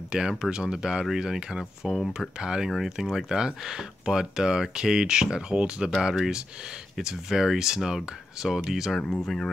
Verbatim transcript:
dampers on the batteries, any kind of foam padding or anything like that, but the cage that holds the batteries, it's very snug, so these aren't moving around.